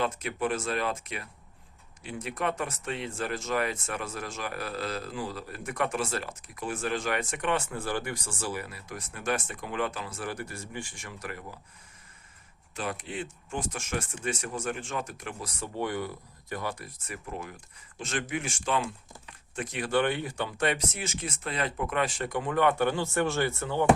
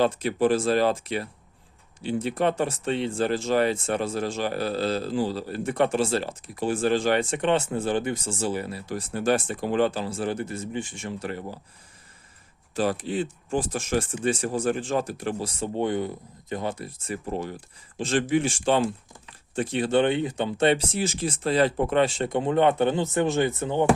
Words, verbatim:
перезарядки. Індикатор стоїть, заряджається, розряджає, ну, індикатор зарядки. Коли заряджається красний, зарядився зелений. Тобто не дасть акумуляторам зарядитись більше, ніж треба. Так, і просто що якщо десь його заряджати, треба з собою тягати цей провід. Уже більш там таких дорогих, там Type-C-шки стоять, покращі акумулятори. Ну це вже цінова